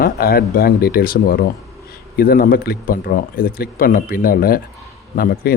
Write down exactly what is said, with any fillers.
Add bank டீட்டெயில்ஸ்னு வரும். இதை நம்ம கிளிக் பண்ணுறோம். இதை கிளிக் பண்ண பின்னால் நமக்கு